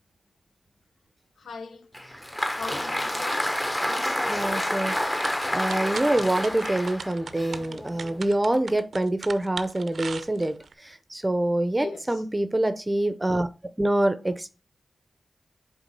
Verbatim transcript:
Hi, how are you today? Yes, yes. Uh, you know, I wanted to tell you something. Uh, we all get twenty-four hours in a day, isn't it? So, yet some Yes. people achieve, uh, ignore, ex-